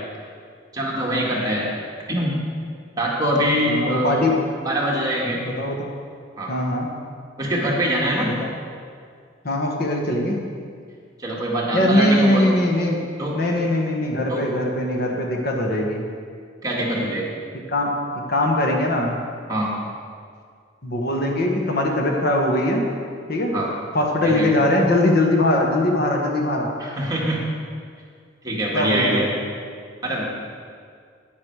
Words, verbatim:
चलो तो वही करते हैं। रात को अभी तो पार्टी बारह बजे जाएंगे। बताओ तो। हाँ, हाँ हाँ। उसके घर पे जाना है ना। बताओ। हाँ हाँ, उसके घर चलेंगे। चलो कोई बात नहीं, यार आधा नहीं लड़के नहीं को नहीं नहीं बोलो। नहीं नहीं तो नहीं नहीं नहीं नहीं नहीं, घर तो पे घर पे नहीं, घर पे दिक्कत हो जाएगी। क्या दिक्कत हो जाएगी? एक काम एक काम करेंगे ना। हाँ बोल देंगे कि तुम्हारी तबीयत खराब हो गई है, ठीक है। हाँ हॉस्पिटल ठीक है। लेके जा रहे हैं, जल्दी जल्दी बाहर आ, जल्दी बाहर आ, जल्दी बाहर आ। ठीक है, क्या बढ़िया बोलते आइडिया हो? है। अरे